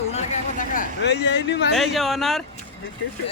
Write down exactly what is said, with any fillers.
এই যে অনার